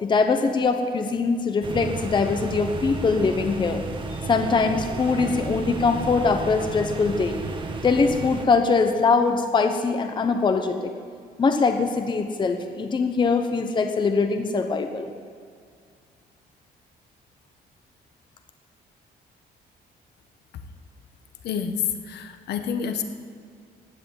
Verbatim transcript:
The diversity of cuisines reflects the diversity of people living here. Sometimes food is the only comfort after a stressful day. Delhi's food culture is loud, spicy, and unapologetic. Much like the city itself, eating here feels like celebrating survival. Yes, I think as